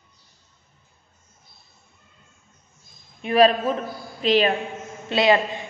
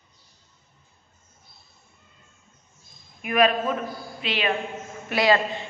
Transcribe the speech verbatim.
You are good player. player.